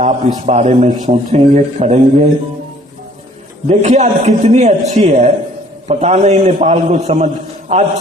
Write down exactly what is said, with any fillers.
आप इस बारे में सोचेंगे, करेंगे। देखिए आज कितनी अच्छी है, पता नहीं नेपाल को समझ आज